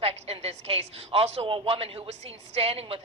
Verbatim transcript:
In this case, also a woman who was seen standing with